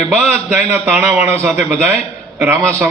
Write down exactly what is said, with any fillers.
બધાયના તાણાવાણા સાથે બધાય રામા